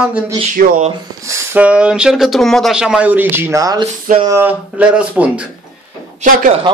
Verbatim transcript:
Am gândit și eu să încerc într-un mod așa mai original să le răspund. Așa că